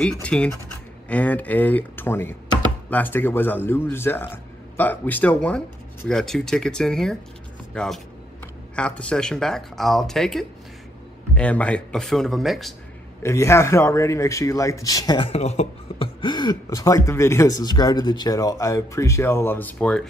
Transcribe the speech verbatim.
eighteen, and a twenty. Last ticket was a loser, but we still won. We got two tickets in here. Got half the session back. I'll take it. And my buffoon of a mix. If you haven't already, make sure you like the channel. Like the video, subscribe to the channel. I appreciate all the love and support.